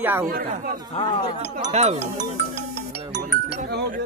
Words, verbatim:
क्या होता है।